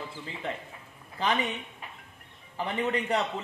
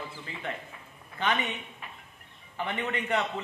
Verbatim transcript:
మిగతాయి, కానీ అవన్నీ కూడా ఇంకా